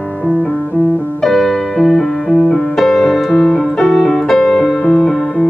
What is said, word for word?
(no speech)